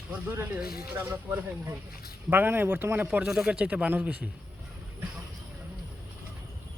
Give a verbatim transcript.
বাগানে বর্তমানে পর্যটকের চাইতে বানর বেশি।